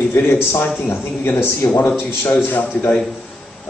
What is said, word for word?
Very exciting. I think we're going to see one or two shows now today